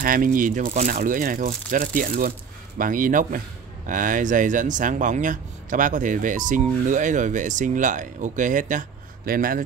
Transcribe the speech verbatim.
hai mươi nghìn cho một con nạo lưỡi như này thôi, rất là tiện luôn, bằng inox này. Đấy, dày dẫn sáng bóng nhá. Các bác có thể vệ sinh lưỡi rồi vệ sinh lợi ok hết nhá. Lên mã